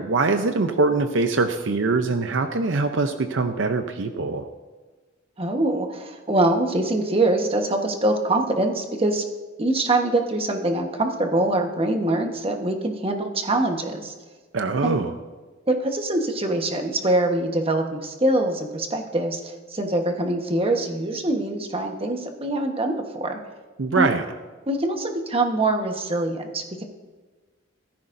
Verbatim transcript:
Why is it important to face our fears and how can it help us become better people? Oh, well, facing fears does help us build confidence because each time we get through something uncomfortable, our brain learns that we can handle challenges. And Oh, it puts us in situations where we develop new skills and perspectives, since overcoming fears usually means trying things that we haven't done before. And right. we can also become more resilient because